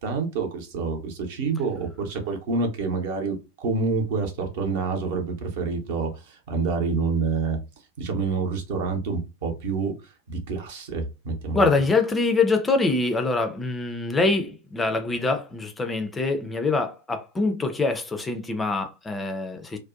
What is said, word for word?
tanto questo questo cibo, oppure c'è qualcuno che magari comunque ha storto il naso, avrebbe preferito andare in un eh, diciamo in un ristorante un po' più di classe, mettiamola Guarda, gli così. altri viaggiatori allora, mhmm, lei la la guida, giustamente, mi aveva appunto chiesto: "Senti, ma, ehm, se